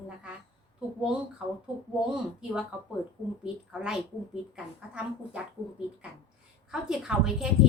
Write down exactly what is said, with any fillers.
นะคะทุกวงเขาทุกวงที่ว่าเขาเปิดกลุ่มปิดเขาไล่กลุ่มปิดกันเขาทำผู้จัดกลุ่มปิดกันเขาจะเข้าไปแค่ที